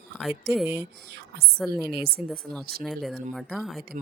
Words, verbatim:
అయితే అస్సలు నేనేసింది అసలు నచ్చనే లేదనమాట. అయితే